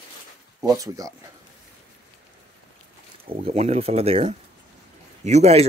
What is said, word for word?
Who else we got? Oh, we got one little fella there. You guys are